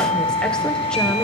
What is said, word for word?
Excellent job.